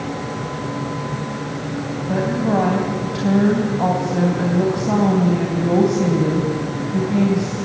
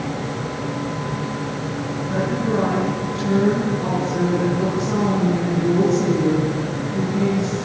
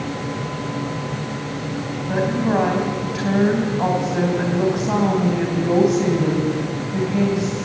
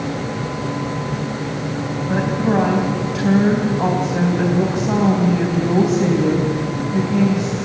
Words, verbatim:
That cry turned also and looked solemnly at the old sailor, who came